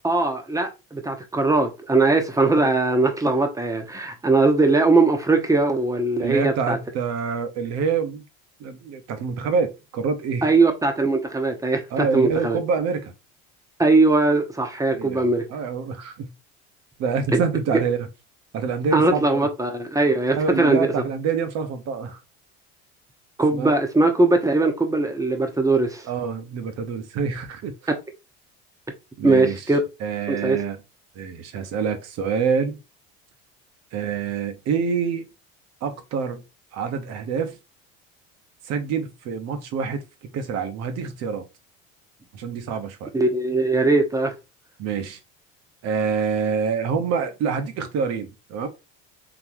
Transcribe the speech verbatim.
اه لا، بتاعت القارات، انا اسف، انا انا اتلخبطت. انا قصدي اللي هي امم افريقيا، واللي اللي هي هي بتاعت. بتاعت آه، اللي هي بتاعت المنتخبات قارات ايه؟ ايوه بتاعت المنتخبات، ايوه اه، بتاعت اللي هي المنتخبات. كوبا امريكا. ايوه صح، هي كوبا هي امريكا. اه ده انت سألت بتاع ال- بتاعت الانديه دي انا صعبه قوي. اتلخبطت. ايوه هي ايوه، بتاعت اللي هي الانديه بتاعت صح. الانديه دي مش عارف انطقها. اسمها كوبا اسمها كوبا تقريبا، كوبا ليبرتادوريس. اه ليبرتادوريس. ماشي ماشي. كده. خمسة لسه. آه مش هسألك سؤال. آه ايه اكتر عدد اهداف سجل في ماتش واحد في كأس العالم؟ وهديك اختيارات عشان دي صعبة شوية. يا ريت اه. ماشي. آه هم لا، هديك اختيارين تمام.